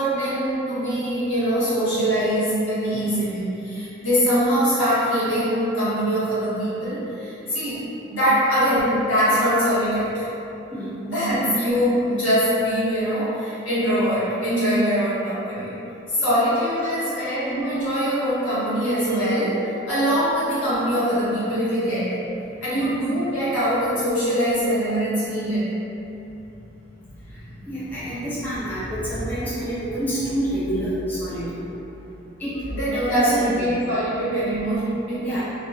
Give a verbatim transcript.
them to be, you know, socialized very easily. They somehow start hating company of other people. See, that again, that's not solitude. That's you just being, you know, introvert, enjoying your own company. Solitude is where you enjoy your own company as well, along with the company of other people if you get to. And you do get out and socialize whenever it's needed. Yeah, I understand that, but sometimes when it becomes too regular, solitude, it Then it doesn't turns. feel solitude anymore. Yeah,